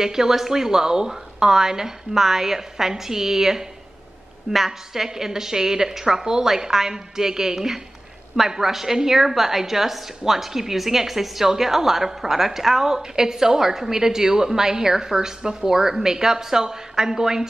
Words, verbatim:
ridiculously low on my Fenty matchstick in the shade Truffle. Like, I'm digging my brush in here, but I just want to keep using it because I still get a lot of product out. It's so hard for me to do my hair first before makeup, so I'm going